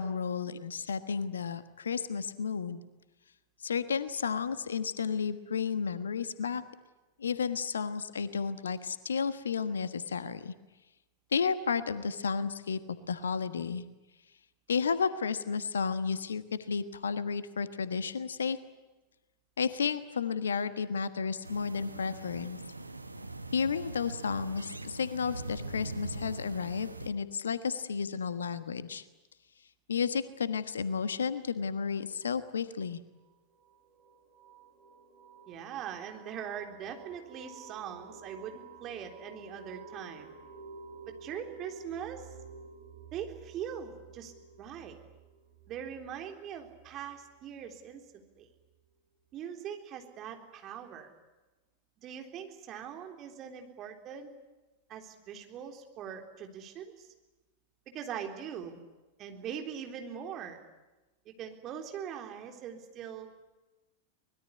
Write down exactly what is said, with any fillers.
role in setting the Christmas mood. Certain songs instantly bring memories back. Even songs I don't like still feel necessary. They are part of the soundscape of the holiday. Do you have a Christmas song you secretly tolerate for tradition's sake? I think familiarity matters more than preference. Hearing those songs signals that Christmas has arrived and it's like a seasonal language. Music connects emotion to memory so quickly. Yeah, and there are definitely songs I wouldn't play at any other time. But during Christmas, they feel just right. They remind me of past years instantly. Music has that power. Do you think sound is as important as visuals for traditions? Because I do, and maybe even more. You can close your eyes and still